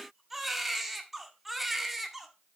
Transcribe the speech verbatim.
(no speech)